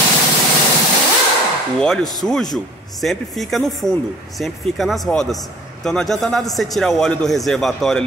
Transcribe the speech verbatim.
O óleo sujo sempre fica no fundo, sempre fica nas rodas. Então não adianta nada você tirar o óleo do reservatório ali